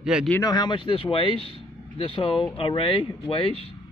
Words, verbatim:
Yeah, do you know how much this weighs? This whole array weighs?